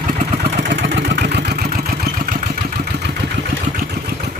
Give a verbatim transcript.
(no speech)